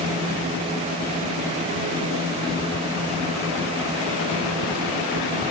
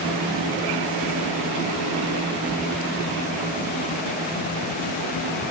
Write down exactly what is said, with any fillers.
(no speech)